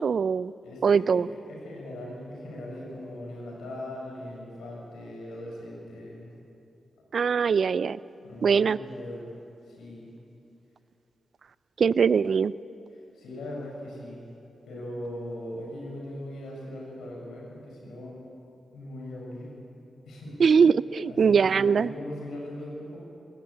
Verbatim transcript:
o, o de todo? Es, es general, es general, así como neonatal, eh, infante, adolescente, Ay, ay, ay. Buena, bachiller, sí. qué entretenido. Sí, la verdad es que sí. Pero, oye, yo me tengo que ir a hacer algo para comer porque si no me voy a morir. Así Ya que anda. podemos seguir hablando después, po.